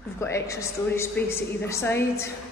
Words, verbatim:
We've got extra storage space at either side.